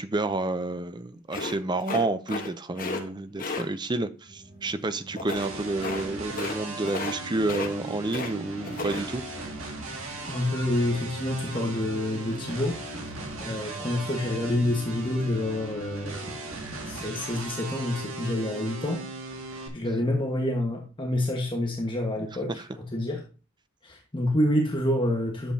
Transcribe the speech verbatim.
youtubeur euh, assez marrant en plus d'être euh, d'être utile. Je sais pas si tu connais un peu le, le monde de la muscu euh, en ligne ou, ou pas du tout. Un peu, effectivement, tu parles de, de Thibaut. Euh, la première fois que j'ai regardé une de ses vidéos, je devais avoir euh, seize dix-sept ans, donc c'était déjà il y a huit ans. Je lui avais même envoyé un, un message sur Messenger à l'époque, pour te dire. Donc oui, oui, toujours, euh, toujours